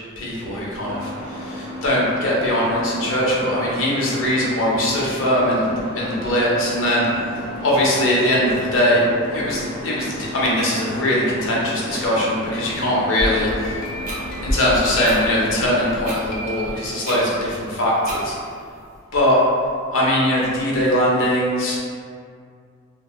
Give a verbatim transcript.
people who kind of don't get beyond Winston Churchill. I mean, he was the reason why we stood firm in, in the Blitz, and then obviously at the end of the day, it was, it was. I mean, this is a really contentious discussion because you can't really, in terms of saying, you know, the turning point of the war, because there's loads of different factors. But I mean, you know, the D-Day landings,